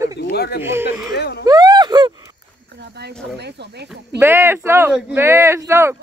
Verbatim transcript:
Beso, beso, beso.